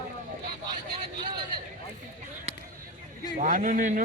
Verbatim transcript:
వాను నిన్ను